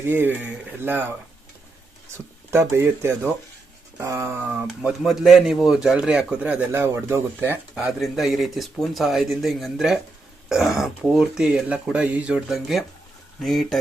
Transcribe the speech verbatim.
ಎಲ್ಲ ಸುತ್ತ ಬೇಯುತ್ತೆ ಅದು. ಮೊದ್ ಮೊದಲೇ ನೀವು ಜಾಲರಿ ಹಾಕಿದ್ರೆ ಅದೆಲ್ಲ ಒಡೆದೋಗುತ್ತೆ. ಆದ್ರಿಂದ ಈ ರೀತಿ ಸ್ಪೂನ್ ಸಹಾಯದಿಂದ ಹಿಂಗಂದ್ರೆ ಪೂರ್ತಿ ಎಲ್ಲ ಕೂಡ ಈಜೊಡ್ದಂಗೆ ನೀಟಾಗಿ